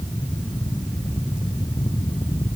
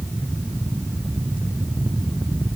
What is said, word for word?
(no speech)